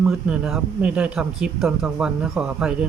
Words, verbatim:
มืดหน่อยนะครับไม่ได้ทำคลิปตอนกลางวันนะขออภัยด้วย